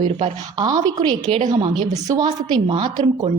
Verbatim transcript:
இருப்பார். ஆவிக்குரிய கேடகமாகிய விசுவாசத்தை மாத்திரம் கொண்டு